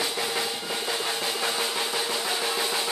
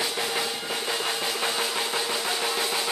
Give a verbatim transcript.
(no speech)